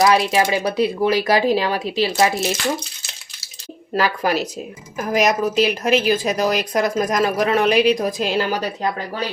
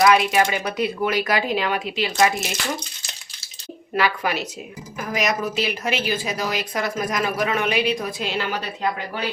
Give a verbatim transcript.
આ રીતે આપણે બધી જ ગોળી કાઢીને આમાંથી તેલ કાઢી લઈશું, નાખવાની છે। હવે આપણું તેલ ઠરી ગયું છે, તો એક સરસ મજાનો ગરણો લઈ લીધો છે, એના મદદથી આપણે ગળી